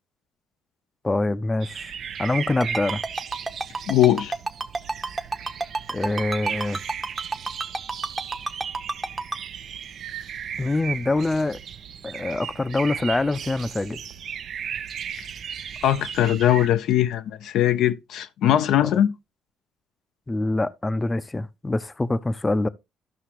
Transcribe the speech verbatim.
طيب ماشي، انا ممكن ابدا انا. قول. إيه... مين الدولة آه، اكتر دولة في العالم فيها مساجد؟ أكتر دولة فيها مساجد؟ مصر اه، مثلا. لا اندونيسيا، بس فوقك من السؤال ده.